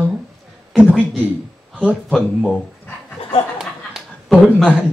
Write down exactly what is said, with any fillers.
Kính thưa quý vị, hết phần một. Tối mai